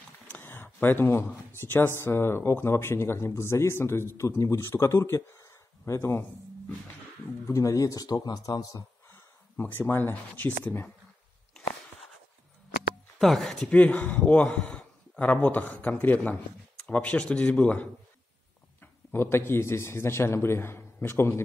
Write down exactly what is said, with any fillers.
Поэтому сейчас окна вообще никак не будут задействованы, то есть тут не будет штукатурки. Поэтому будем надеяться, что окна останутся максимально чистыми. Так, теперь о работах конкретно. Вообще, что здесь было? Вот такие здесь изначально были межкомнатные